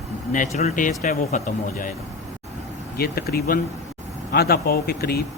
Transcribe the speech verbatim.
Natural taste है वो ख़त्म हो जाएगा। ये तकरीबन आधा पाव के करीब